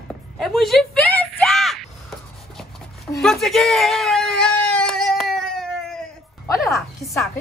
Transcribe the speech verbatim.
É muito difícil! Consegui! Olha lá, que saco.